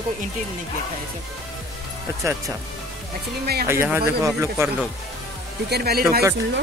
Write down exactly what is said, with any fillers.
को एंट्री नहीं किया था ऐसे। अच्छा अच्छा, एक्चुअली मैं यहाँ यहाँ देखो आप लोग पर लोग टिकट वैलिड भाई सुन लो।